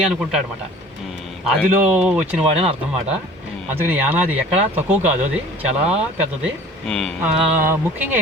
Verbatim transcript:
అనుకుంటాడు అనమాట, ఆదిలో వచ్చిన వాడని అర్థం అన్నమాట. అందుకని యానాది ఎక్కడా తక్కువ కాదు, అది చాలా పెద్దది. ముఖ్యంగా